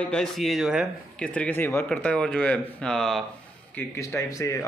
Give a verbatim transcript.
guys ये जो है किस तरीके से वर्क करता है और जो है आ, कि किस टाइप से